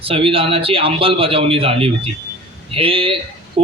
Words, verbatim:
संविधानाची अंमलबजावणी झाली होती. हे